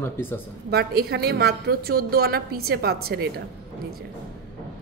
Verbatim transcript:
piece আছে but এখানে মাত্র চোদ্দ আনা পিচে পাচ্ছেন এটা নিচে